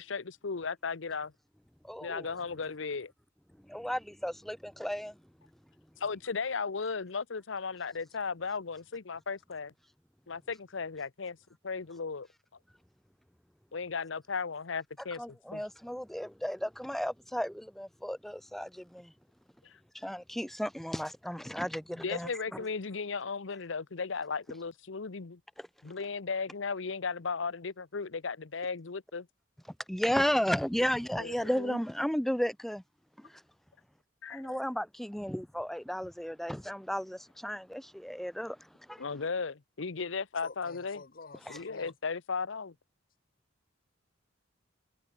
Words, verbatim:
straight to school after I get off. Ooh. Then I go home and go to bed. Oh, I be so sleeping, Clay. Oh, today I was. Most of the time I'm not that tired, but I was going to sleep my first class. My second class got canceled. Praise the Lord. We ain't got no power on half the campus. I come smooth every day though, cause my appetite really been fucked up, so I just been trying to keep something on my stomach, so I just get a Definitely recommend you getting your own blender though, cause they got like the little smoothie blend bags now where you ain't got to buy all the different fruit. They got the bags with the. Yeah, yeah, yeah, yeah. That's what I'm. I'm gonna do that, cause I know what I'm about to keep getting these for eight dollars every day, seven dollars that's a change. That shit add up. Oh good, you get that five times a day. You get thirty five dollars.